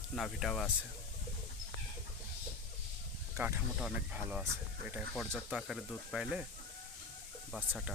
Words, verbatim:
নাভিটাও আছে, কাঠামোটা অনেক ভালো আছে। এটা পর্যাপ্ত আকারে দুধ পাইলে বাচ্চাটা